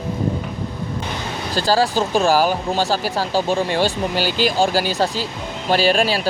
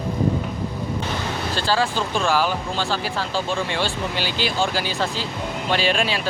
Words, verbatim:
Secara struktural, Rumah Sakit Santo Borromeus memiliki organisasi modern yang